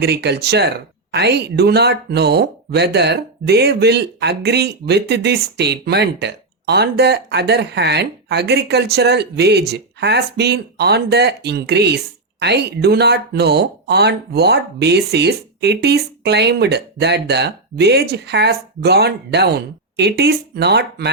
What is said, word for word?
agriculture. I do not know whether they will agree with this statement. On the other hand, agricultural wage has been on the increase. I do not know on what basis it is claimed that the wage has gone down. It is not